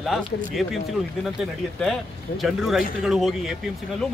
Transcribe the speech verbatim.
ಎಪಿಎಂಸಿಗಳು ಹಿಂದಿನಂತೆ ನಡೆಯುತ್ತೆ. ಜನರು ರೈತರುಗಳು ಹೋಗಿ ಎಪಿಎಂಸಿನಲ್ಲೂ